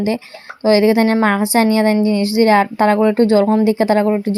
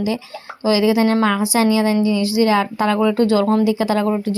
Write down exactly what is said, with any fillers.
ওইদিকে তাই মাছ আনিয়া তাই জিনিস দিলে আর তারা করে একটু জল কম দিকে তারা করে একটু